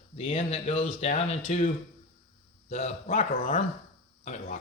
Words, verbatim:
the end that goes down into the rocker arm, I mean rocker